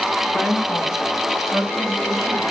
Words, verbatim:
Firefox.